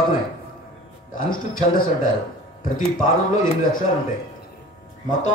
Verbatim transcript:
అనుష్ఠుప్ ఛందస్సు అంటారు. ప్రతి పాదంలో ఎనిమిది అక్షరాలు ఉంటాయి. మొత్తం